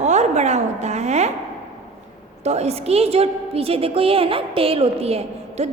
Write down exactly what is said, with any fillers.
और बड़ा होता है तो इसकी जो पीछे देखो ये है ना टेल होती है, तो